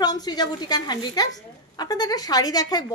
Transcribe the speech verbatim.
from Srija Boutique and Handicrafts আপনাদের একটা শাড়ি দেখাই